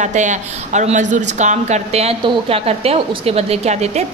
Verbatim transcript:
आते हैं और मजदूर काम करते हैं तो वो क्या करते हैं, उसके बदले क्या देते हैं,